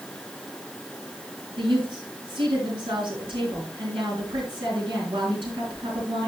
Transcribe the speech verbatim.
The youths seated themselves at the table, and now the prince said again, while he took up the cup of wine,